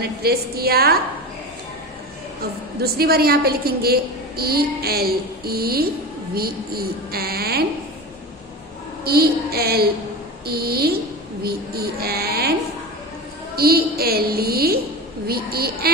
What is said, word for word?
Trace किया। दूसरी बार यहाँ पे लिखेंगे E L E V E N, E L E V E N, E L E V E N.